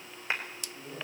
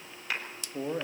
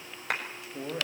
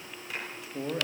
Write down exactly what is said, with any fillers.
four